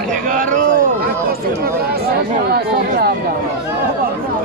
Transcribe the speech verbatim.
Garoto!